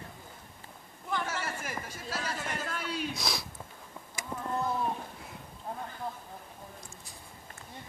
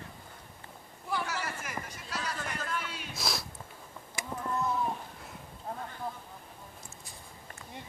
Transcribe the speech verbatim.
Guarda, cerca dai!